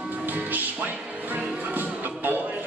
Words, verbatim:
Swipe, the boys